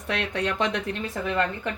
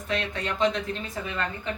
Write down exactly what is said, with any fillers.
मस्त येतं. या पद्धतीने मी सगळे वांगे कट